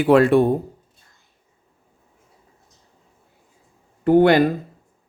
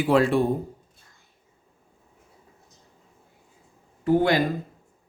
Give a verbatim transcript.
equal to two n